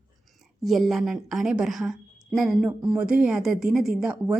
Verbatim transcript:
ಎಲ್ಲ ನನ್ನ ಹಣೆ ಬರಹ. ನನ್ನನ್ನು ಮದುವೆಯಾದ ದಿನದಿಂದ